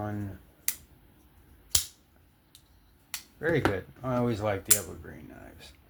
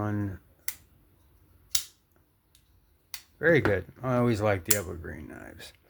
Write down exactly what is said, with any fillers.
One. Very good. I always like the evergreen knives.